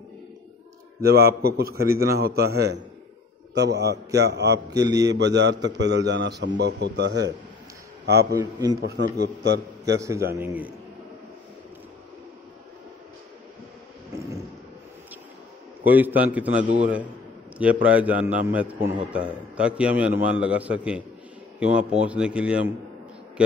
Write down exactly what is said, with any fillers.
जब आपको कुछ खरीदना होता है तब आ, क्या आपके लिए बाजार तक पैदल जाना संभव होता है? आप इन प्रश्नों के उत्तर कैसे जानेंगे? कोई स्थान कितना दूर है, यह प्राय जानना महत्वपूर्ण होता है ताकि हम ये अनुमान लगा सकें कि वहाँ पहुँचने के लिए हम